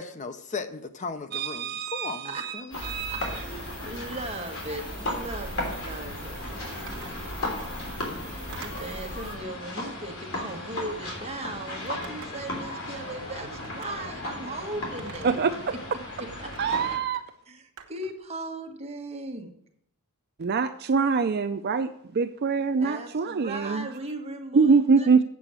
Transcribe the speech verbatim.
professional setting the tone of the room. Go on, Miss Kelly. Love it, love it, love it. You can hold it down. What you say, Miss Kelly? That's right. I'm holding it. Keep holding. Not trying, right? Big prayer, not That's trying. Right. We removed the